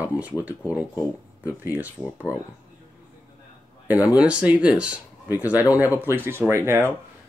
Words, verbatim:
problems with the quote-unquote the P S four Pro. And I'm going to say this, because I don't have a PlayStation right now,